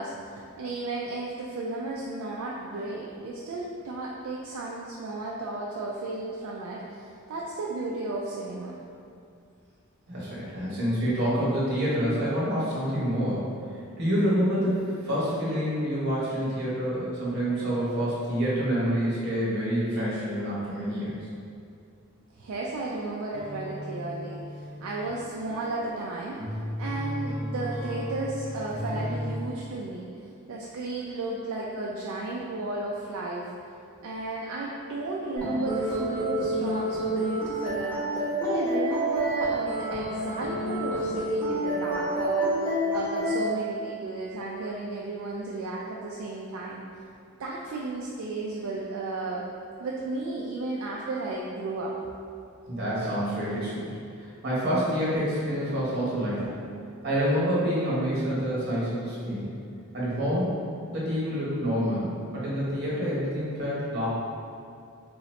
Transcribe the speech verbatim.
And even if the film is not great, we still ta- take some small thoughts or feelings from it. That's the beauty of cinema. That's right. And since we talk about the theaters, I want to ask something more. Do you remember the first film you watched in theater? Sometimes our first theater memories stay very fresh even after many years. Yes, I remember it very clearly. I was small at the time, and the theaters uh, felt huge to me. The screen looked like a giant wall of life, and I don't remember the full strong story of the film, but I remember uh, the excitement of sitting in the back row uh, with so many people and hearing everyone's react at the same time. That feeling stays with uh, with me even after I grew up. That sounds really sweet. My first theater experience was also like that. I remember being amazed at the size of the screen. At home, the T V looked normal, but in the theater, everything felt larger.